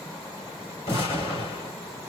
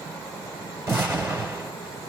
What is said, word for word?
(no speech)